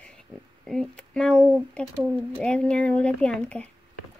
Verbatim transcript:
małą taką drewnianą lepiankę.